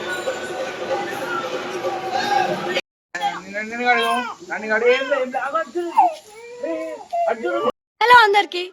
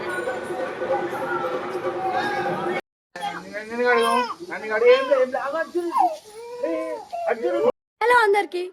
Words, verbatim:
hello అందరికి,